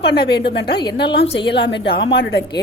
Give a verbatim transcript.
பண்ண வேண்டும் என்றால் என்னெல்லாம் செய்யலாம் என்று ஆமானிடம் கேட்டு